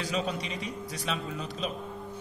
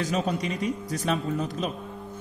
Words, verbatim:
is no continuity, this lamp will not glow.